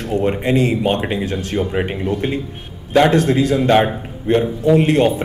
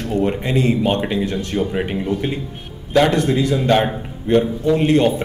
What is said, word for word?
over any marketing agency operating locally. That is the reason that we are only offering